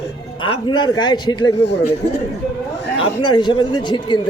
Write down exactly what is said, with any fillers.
আপনার গায়ে ছিট লাগবে বড় নাকি? আপনার হিসাবে যদি ছিট কিনতে